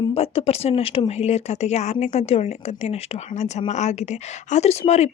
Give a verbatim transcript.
ಎಂಬತ್ತು ಪರ್ಸೆಂಟ್ನಷ್ಟು ಮಹಿಳೆಯರ ಖಾತೆಗೆ ಆರನೇ ಕಂತು ಏಳನೇ ಕಂತಿನಷ್ಟು ಹಣ ಜಮಾ ಆಗಿದೆ. ಆದರೆ ಸುಮಾರು